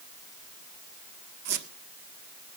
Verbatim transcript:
(no speech)